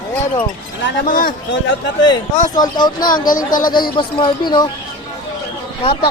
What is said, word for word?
Ayan o. Wala na mga... Sold out na to eh. Oh, sold out na. Ang galing talaga yung Boss Marvin o. Napak